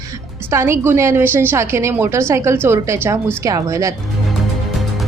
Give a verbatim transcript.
स्थानिक गुन्हे अन्वेषण शाखेने मोटरसायकल चोरट्याच्या मुसक्या आवळल्यात.